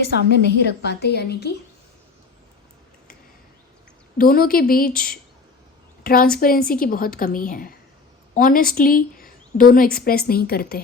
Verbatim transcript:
सामने नहीं रख पाते, यानी कि दोनों के बीच ट्रांसपेरेंसी की बहुत कमी है, ऑनेस्टली दोनों एक्सप्रेस नहीं करते हैं।